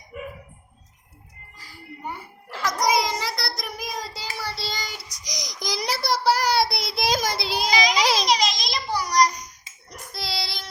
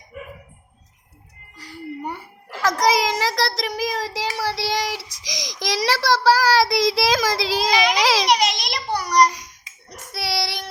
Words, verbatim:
அக்கா என்னக்கா திரும்பி இதே மாதிரி ஆயிடுச்சு. என்ன பாப்பா அது இதே மாதிரியே வெளியில போங்க. சரிங்க.